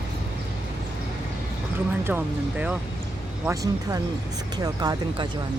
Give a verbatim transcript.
구름 한 점 없는데요. 워싱턴 스퀘어 가든까지 왔네요.